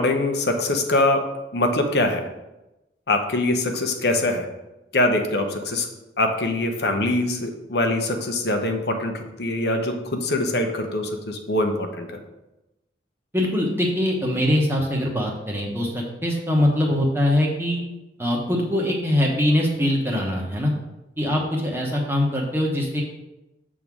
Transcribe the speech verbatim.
Morning success का मतलब क्या है? आपके लिए सक्सेस कैसा है? क्या देखते हो आप सक्सेस? आपके लिए फैमिलीज़ वाली सक्सेस ज़्यादा इम्पोर्टेंट रखती है या जो खुद से डिसाइड करते हो सक्सेस वो इम्पोर्टेंट है? बिल्कुल, देखिए मेरे हिसाब से अगर बात करें तो सक्सेस का मतलब होता है कि अ, खुद को एक हैप्पीनेस फ़ील कराना, है ना? कि आप कुछ ऐसा काम करते हो जिससे